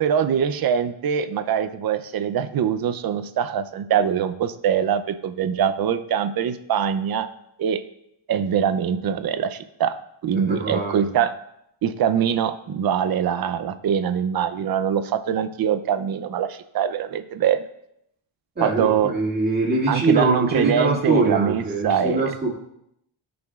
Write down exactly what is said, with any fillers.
Però di recente, magari ti può essere d'aiuto, sono stato a Santiago de Compostela perché ho viaggiato col camper in Spagna e è veramente una bella città. Quindi ecco, il, Ah, ca- il cammino vale la, la pena, mi immagino. Non l'ho fatto neanche io il cammino, ma la città è veramente bella. eh, Vado lì, lì anche da vicino non c'è mica la credente la Storia anche, ci messa serve la e Storia.